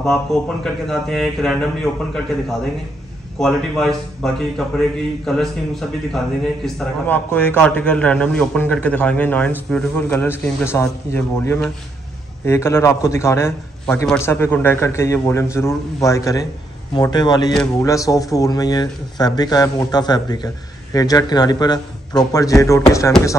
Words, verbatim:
अब आपको ओपन करके दिखाते हैं, एक रैंडमली ओपन करके दिखा देंगे क्वालिटी वाइज, बाकी कपड़े की कलर स्कीम सभी दिखा देंगे किस तरह का। हम आपको एक आर्टिकल रैंडमली ओपन करके दिखाएंगे नाइस ब्यूटीफुल कलर स्कीम के साथ। ये वॉल्यूम है, एक कलर आपको दिखा रहे हैं, बाकी व्हाट्सएप पे कॉन्टैक्ट करके ये वॉल्यूम ज़रूर बाय करें। मोटे वाली ये वूल है, सॉफ्ट वूल में ये फैब्रिक है, मोटा फैब्रिक है, रेड जेट किनारी पर है, प्रॉपर जे डॉट के स्टैम्प के साथ